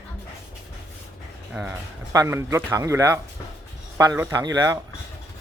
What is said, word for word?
อ่าปั้นมันรถถังอยู่แล้วปั้นรถถังอยู่แล้ว